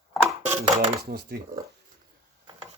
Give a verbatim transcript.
v závislosti